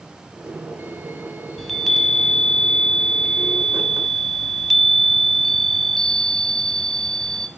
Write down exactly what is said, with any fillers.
(no speech)